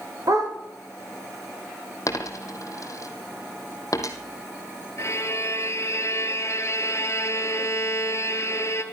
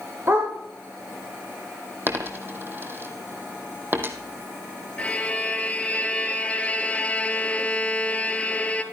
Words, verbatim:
(no speech)